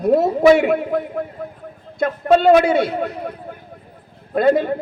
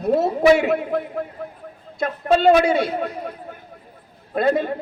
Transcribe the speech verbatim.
ಮೂಗ್ ಕೊಯ್ರಿ, ಚಪ್ಪಲ್ ಹೊಡಿರಿ.